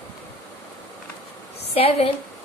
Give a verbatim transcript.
seven